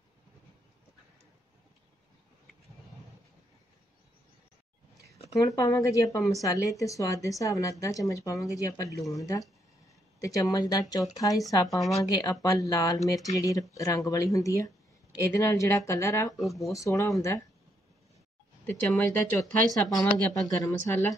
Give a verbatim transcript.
ਹੁਣ ਪਾਵਾਂਗੇ ਜੀ ਆਪਾਂ ਮਸਾਲੇ ਤੇ ਸਵਾਦ ਦੇ ਹਿਸਾਬ ਨਾਲ ਅੱਧਾ ਚਮਚ ਪਾਵਾਂਗੇ ਜੀ ਆਪਾਂ ਲੂਣ ਦਾ ਤੇ ਚਮਚ ਦਾ ਚੌਥਾ ਹਿੱਸਾ ਪਾਵਾਂਗੇ ਆਪਾਂ ਲਾਲ ਮਿਰਚ ਜਿਹੜੀ ਰੰਗ ਵਾਲੀ ਹੁੰਦੀ ਆ। ਇਹਦੇ ਨਾਲ ਜਿਹੜਾ ਕਲਰ ਆ ਉਹ ਬਹੁਤ ਸੋਹਣਾ ਹੁੰਦਾ। ਤੇ ਚਮਚ ਦਾ ਚੌਥਾ ਹਿੱਸਾ ਪਾਵਾਂਗੇ ਆਪਾਂ ਗਰਮ ਮਸਾਲਾ